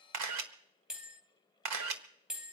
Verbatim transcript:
(no speech)